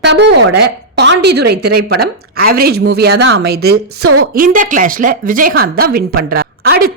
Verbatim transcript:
பிரபுவோட பாண்டிதுரை திரைப்படம் ஆவரேஜ் மூவியா தான் அமைது. சோ இந்த கிளாஷ்ல விஜயகாந்த் தான் வின் பண்றார். அடுத்து